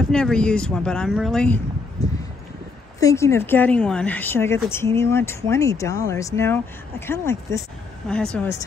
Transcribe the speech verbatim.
I've never used one, but I'm really thinking of getting one. Should I get the teeny one? twenty dollars. No, I kind of like this. My husband was